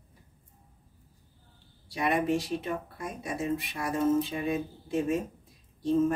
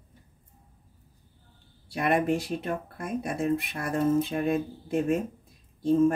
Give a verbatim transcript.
যারা বেশি টক খায় তাদের স্বাদ অনুসারে দেবে, কিংবা